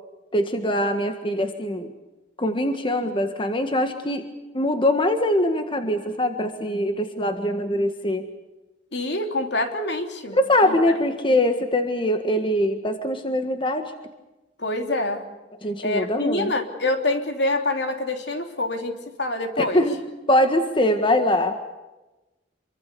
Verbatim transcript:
ter tido a minha filha, assim, com vinte anos, basicamente, eu acho que mudou mais ainda a minha cabeça, sabe? Pra esse, pra esse lado de amadurecer. E completamente. Você sabe, né? Porque você teve ele basicamente na mesma idade. Pois é. A gente é, muda menina, muito. Eu tenho que ver a panela que eu deixei no fogo. A gente se fala depois. Pode ser, vai lá.